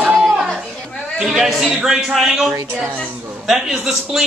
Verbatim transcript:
Can you guys see the gray triangle? Gray triangle. That is the spleen.